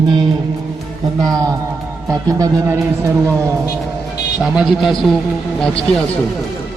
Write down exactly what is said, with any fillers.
मी त्यांना पाठिंबा देणारे सर्व सामाजिक असो राजकीय असो